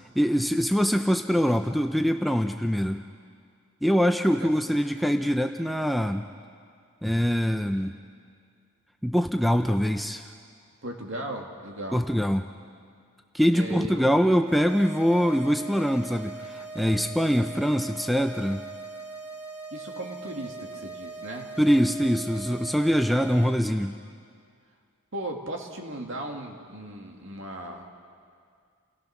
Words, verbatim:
E se, se você fosse para a Europa, tu, tu iria para onde primeiro? Eu acho que eu, que eu gostaria de cair direto na, é, em Portugal, talvez. Portugal? Legal. Portugal. Que de É, Portugal eu pego e vou, e vou explorando, sabe? É, Espanha, França, etcétera. isso como turista que você diz, né? Turista, isso. Só só viajar, dar um rolezinho. Pô, posso te mandar um, um- uma,